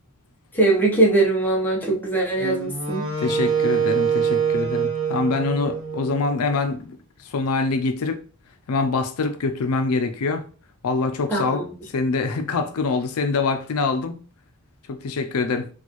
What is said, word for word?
Tebrik ederim vallahi çok güzel yazmışsın. Teşekkür ederim, teşekkür ederim. Tamam, ben onu o zaman hemen son haline getirip hemen bastırıp götürmem gerekiyor. Vallahi çok sağ ol. Tamam. Senin de katkın oldu. Senin de vaktini aldım. Çok teşekkür ederim.